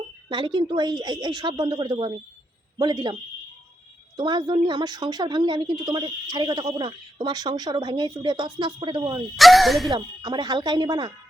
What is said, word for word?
নাহলে কিন্তু এই এই সব বন্ধ করে দেবো আমি, বলে দিলাম। তোমার জন্য আমার সংসার ভাঙলে আমি কিন্তু তোমাদের ছাড়ে কথা কব না, তোমার সংসারও ভাঙিয়ে চুড়ে তছনছ করে দেবো আমি, বলে দিলাম। আমার হালকায় নেবা না।